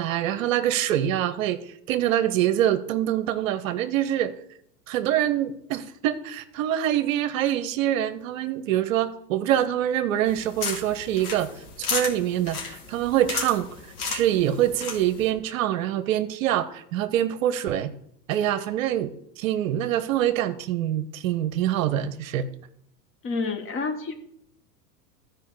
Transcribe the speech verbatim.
啊，然后那个水呀、会跟着那个节奏噔噔噔的，反正就是很多人，他们还一边还有一些人，他们比如说我不知道他们认不认识，或者说是一个村儿里面的，他们会唱，就是也会自己一边唱，然后边跳，然后边泼水，哎呀，反正挺那个氛围感挺挺挺好的，就是嗯，然后其实